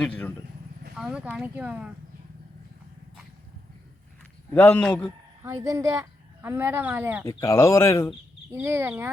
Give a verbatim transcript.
ഇട്ടിട്ടുണ്ട്. അതൊന്ന് കാണിക്കും മാമ. ഇതാന്ന് നോക്ക്. ആ ഇതെന്റെ അമ്മയുടെ മാലയാ. നീ കളവ് പറയരുത്. ഇല്ല ഇല്ല ഞാൻ